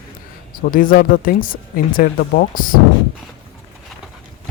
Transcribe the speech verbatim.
So these are the things inside the box.